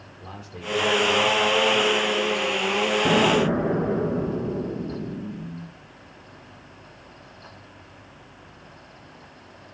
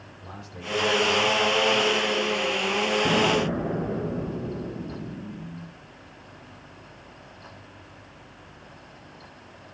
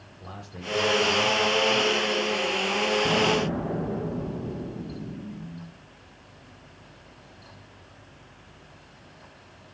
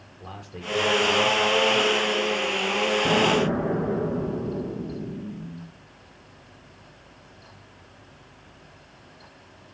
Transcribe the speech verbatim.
plastic.